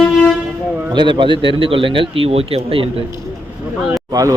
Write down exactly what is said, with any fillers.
பக்கத்தை பார்த்து தெரிந்து கொள்ளுங்கள் டீ ஓகேவா என்று. பால்